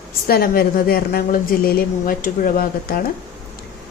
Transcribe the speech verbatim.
സ്ഥലം വരുന്നത് എറണാകുളം ജില്ലയിലെ മൂവാറ്റുപുഴ ഭാഗത്താണ്.